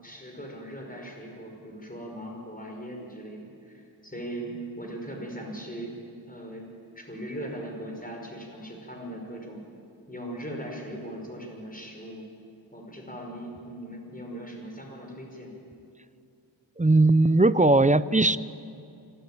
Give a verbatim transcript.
吃各种热带水果，比如说芒果啊、椰子之类的，所以我就特别想去呃处于热带的国家去尝试他们的各种用热带水果做成的食物。我不知道你你们你有没有什么相关的推荐？嗯，如果要必须